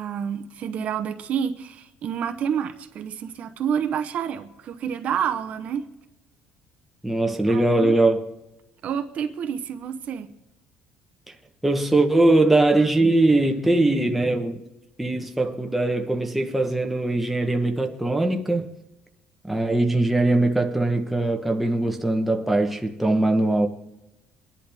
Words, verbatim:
federal daqui em matemática, licenciatura e bacharel, porque eu queria dar aula, né? Nossa, legal, legal. Eu optei por isso, e você? Eu sou da área de T I, né? Eu fiz faculdade, eu comecei fazendo engenharia mecatrônica. Aí de engenharia mecatrônica acabei não gostando da parte tão manual.